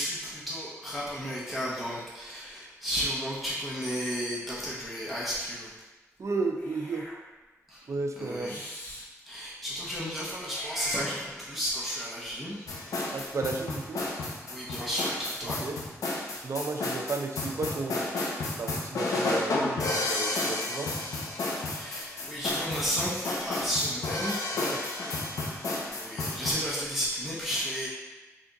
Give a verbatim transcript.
suis plutôt rap américain, donc sûrement que tu connais docteur Dre, Ice Cube. Oui, bien sûr. Ouais, c'est vrai. Ouais. Surtout que j'aime bien faire du sport, c'est ça que j'aime plus quand je suis à la gym. Ah, tu vas à la gym du coup? Oui, bien sûr. Toi? Non, moi je ne sais pas, mais c'est quoi ton. Ta motivation? Oui, je commence cinq fois par semaine. Oui, j'essaie de rester discipliné, puis je fais